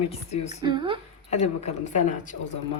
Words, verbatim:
istiyorsun. Hı hı. Hadi bakalım sen aç o zaman.